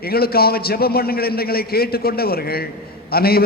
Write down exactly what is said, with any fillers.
எங்களுக்காக ஜெபம் பண்ணுங்கள் என்று எங்களை கேட்டுக்கொண்டவர்கள் அனைவரும்